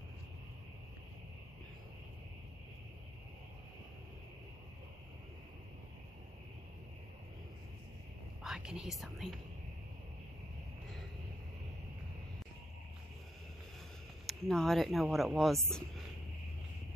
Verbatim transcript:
Oh, I can hear something. No, I don't know what it was.